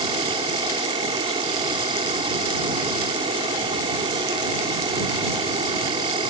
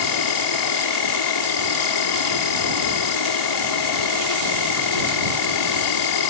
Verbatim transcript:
(no speech)